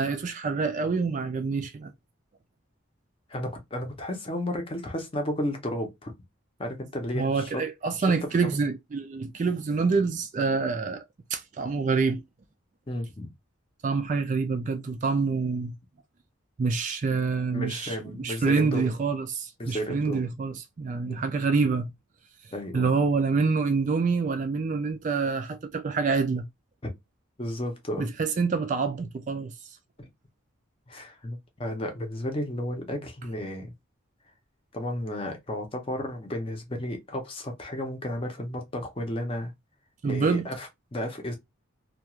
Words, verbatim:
ما لقيتوش حراق قوي وما عجبنيش يعني. انا كنت انا كنت حاسس اول مره اكلته، حاسس ان انا باكل تراب. عارف انت اللي هي هو الشط كده اصلا الشطه الكيلوجز بتاعته. الكيلوجز نودلز آه طعمه غريب. مم. طعمه حاجة غريبة بجد، وطعمه مش آه مش مش مش مش زي فريندلي الاندومي، خالص، مش مش زي فريندلي الاندومي. خالص، يعني حاجة غريبة. اللي ايوه هو ولا منه اندومي ولا منه ان انت حتى بتاكل حاجة عدلة. بالظبط اه. بتحس ان انت بتعبط وخلاص. انا بالنسبه لي اللي هو الاكل طبعا يعتبر بالنسبه لي ابسط حاجه ممكن اعملها في المطبخ، واللي انا إيه البيض. أف ده افقد